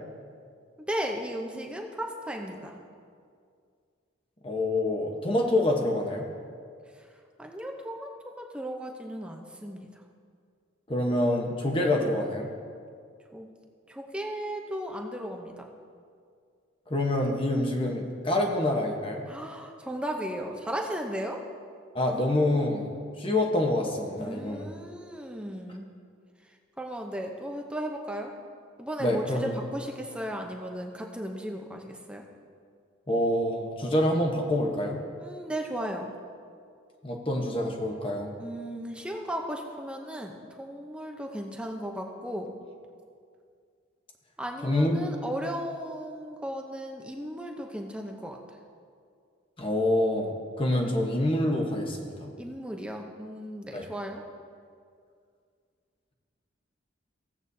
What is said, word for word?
네, 이 음식은 파스타입니다. 어, 토마토가 들어가나요? 아니요, 토마토가 들어가지는 않습니다. 그러면 조개가 들어가나요? 조, 조개도 안 들어갑니다. 그러면 이 음식은 까르보나라인가요? 정답이에요. 잘하시는데요? 아, 너무 쉬웠던 것 같습니다, 이거는. 음, 그러면 네, 또, 또 해볼까요? 이번에 뭐 네, 주제 그럼, 바꾸시겠어요? 아니면은 같은 음식으로 가시겠어요? 어, 주제를 한번 바꿔볼까요? 음, 네, 좋아요. 어떤 주제가 좋을까요? 음, 쉬운 거 하고 싶으면은 동물도 괜찮은 것 같고, 아니면은 동, 어려운 거는 인물도 괜찮을 것 같아요. 어, 그러면 저 인물로 가겠습니다. 인물이요? 음, 네, 네. 좋아요.